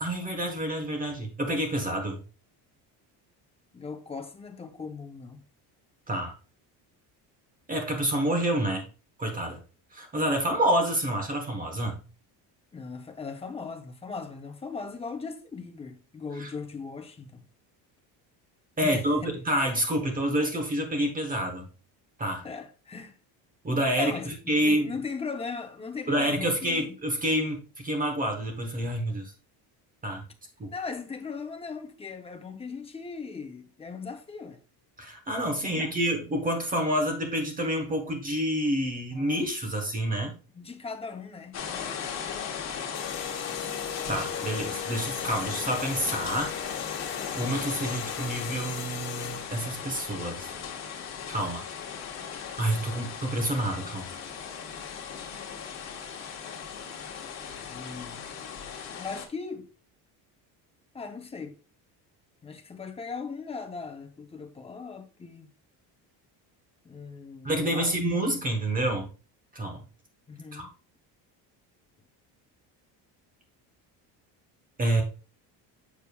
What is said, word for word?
Ah, é verdade, verdade, verdade. Eu peguei pesado. Gal Costa não é tão comum, não. Tá. É porque a pessoa morreu, né? Coitada. Mas ela é famosa, você não acha ela famosa? Não, ela, é fa- ela é famosa, ela é famosa, mas não famosa igual o Justin Bieber, igual o George Washington. É, então, eu- tá, desculpa. Então os dois que eu fiz eu peguei pesado. Tá. O da Não, Erika eu mas tem- não fiquei. tem problema, não tem O da Erika problema eu fiquei. se. Eu fiquei. Fiquei magoado. Depois eu falei, ai meu Deus. Tá, Não, desculpa. mas não tem problema não, porque é bom que a gente. É um desafio, né? Ah, não, sim, é que o quanto famosa depende também um pouco de nichos, assim, né? De cada um, né? Tá, beleza. Deixa eu, calma, deixa eu só pensar. Uma que seja disponível essas pessoas. Calma. Ai, tô, com- tô pressionado, calma. Hum, eu acho que. Ah, não sei. Acho que você pode pegar algum da, da cultura pop. Hum, Mas é que daí vai ser ah, música, entendeu? Calma, uhum. calma. É,